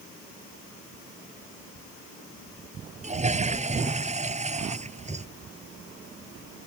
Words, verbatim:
(no speech)